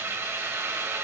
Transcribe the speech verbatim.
(no speech)